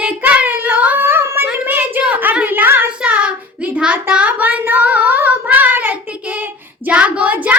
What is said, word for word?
कर लो मन में जो अभिलाषा, विधाता बनो भारत के, जागो जा